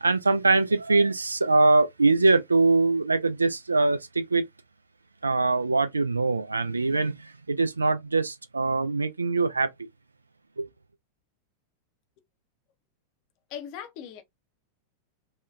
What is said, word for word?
and sometimes it feels uh, easier to like uh, just uh, stick with uh, what you know, and even it is not just uh, making you happy. Exactly.